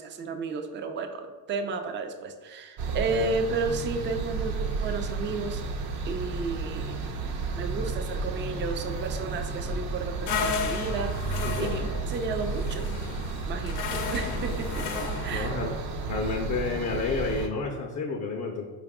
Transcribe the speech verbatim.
hacer amigos, pero bueno, tema para después. Eh, pero sí, tengo muy buenos amigos y me gusta estar con ellos, son personas que son importantes en mi vida y me han enseñado mucho, imagínate. Bueno, realmente me alegra y no es así porque dime tú.